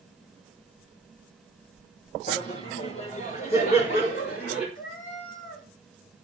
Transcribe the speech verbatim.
(no speech)